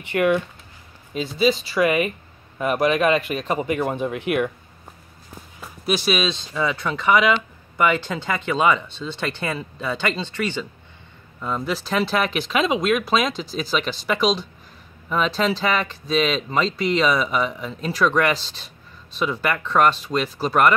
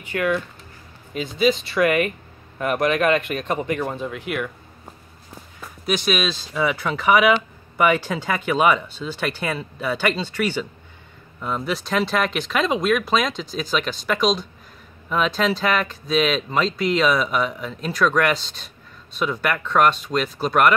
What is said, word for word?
feature is this tray, uh, but I got actually a couple bigger ones over here. This is uh, Truncata by Tentaculata. So this Titan, uh, Titan's Treason. Um, this Tentac is kind of a weird plant. It's it's like a speckled uh, Tentac that might be a, a, an introgressed sort of back cross with Glabrata.